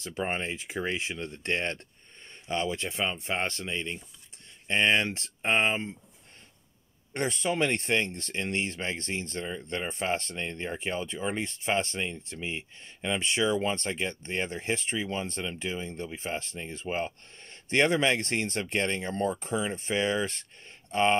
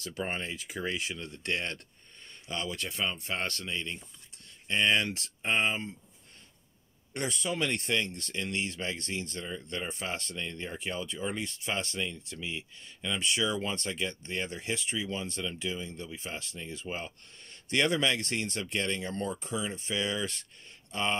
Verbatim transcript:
It's a Bronze Age curation of the dead, uh, which I found fascinating. And um, there's so many things in these magazines that are that are fascinating, the archaeology, or at least fascinating to me. And I'm sure once I get the other history ones that I'm doing, they'll be fascinating as well. The other magazines I'm getting are more current affairs. Uh,